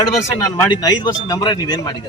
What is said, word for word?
ಎರಡು ವರ್ಷ ನಾನು ಮಾಡಿದ್ನ, ಐದು ವರ್ಷ ನಂಬರ ನೀವೇನ್ ಮಾಡಿದ್ರಿ?